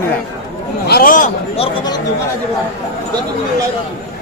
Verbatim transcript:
Aro, or kepala duma aja, jadi mulai.